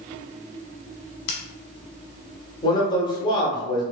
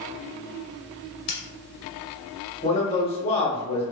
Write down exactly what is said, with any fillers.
One of those swabs was